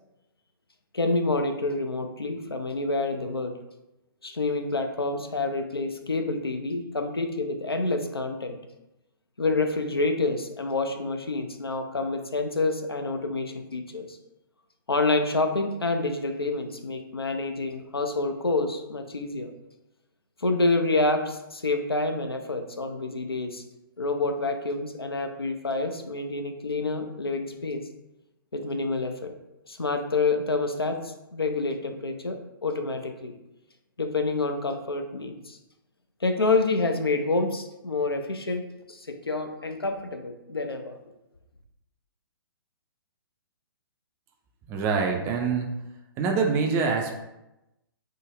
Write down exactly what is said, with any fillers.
can be monitored remotely from anywhere in the world. Streaming platforms have replaced cable T V completely with endless content. Even refrigerators and washing machines now come with sensors and automation features. Online shopping and digital payments make managing household chores much easier. Food delivery apps save time and efforts on busy days. Robot vacuums and air purifiers maintain a cleaner living space with minimal effort. Smart ther- thermostats regulate temperature automatically depending on comfort needs. Technology has made homes more efficient, secure, and comfortable than ever. Right. And another major aspect